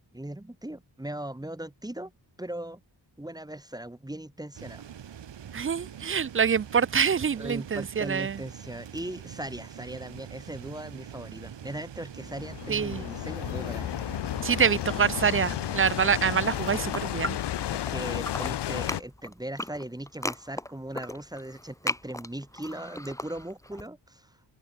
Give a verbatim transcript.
Y literalmente yo, medio, medio tontito, pero buena persona, bien intencionado. Lo que importa es la, la Importa intención, la eh. intención. Y Saria, Saria también, ese dúo es mi favorito. Netamente porque Saria en Sí. diseño es muy bacán. Sí, te he visto jugar Saria. La verdad, la- además la jugáis súper bien. Que tenéis que entender a Saria, tenéis que pensar como una rusa de ochenta y tres mil kilos de puro músculo.